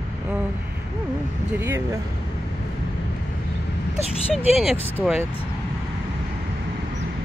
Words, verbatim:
деревья. Это ж все денег стоит.